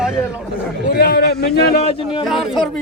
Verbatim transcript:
ਮਿੰਨਾ ਲਾਜ ਨਹੀਂ ਚਾਰ ਸੌ ਰੁਪਏ